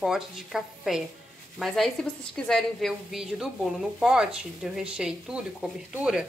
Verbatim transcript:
pote de café. Mas aí, se vocês quiserem ver o vídeo do bolo no pote, de eu recheio tudo e cobertura,